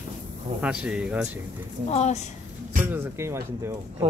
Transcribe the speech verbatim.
하나씩 하나씩. 아, 씨. 설주에서 게임 하신대요. 어.